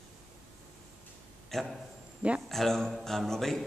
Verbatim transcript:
Yeah. Yeah. Hello, I'm Robbie.